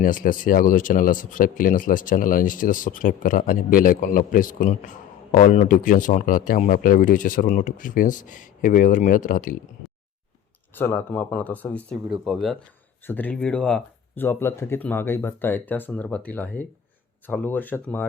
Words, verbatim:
असल्यास या अगोदर चॅनलला सबस्क्राईब केले नसल्यास चॅनलला निश्चितच सबस्क्राईब करा आणि बेल आयकॉनला प्रेस करून ऑल नोटिफिकेशन्स ऑन करा. त्यामुळे आपल्याला व्हिडिओचे सर्व नोटिफिकेशन्स हे वेळेवर मिळत राहतील. चला तर मग आपण आता सविस्तर व्हिडिओ पाहूयात. सदरील व्हिडिओ हा जो आपला थकीत महागाई भत्ता आहे त्या संदर्भातील आहे. चालू वर्षात महा